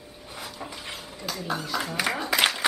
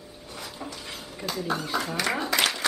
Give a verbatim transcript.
Kazališka.